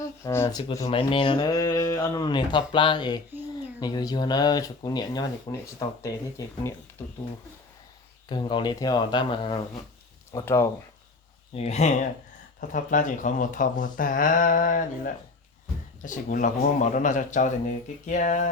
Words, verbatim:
à chỉ có thùng máy nè nó ăn này thọp lá vậy này vừa vừa nó chụp cú niệm nhau thì cú niệm chỉ tàu tè thế thì cú niệm tụ tụ cần còn đi theo ta mà ở trâu thọp thọp lá chỉ có một thọp một tá đi lại cái chỉ cú lọc cũng mở đó là cho trâu thì cái kia